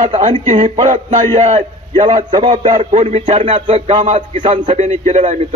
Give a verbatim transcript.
आणखीही पडत नाहीये, याला जबाबदार कोण विचारण्याचं काम आज किसान सभेने केलेलं आहे मित्र.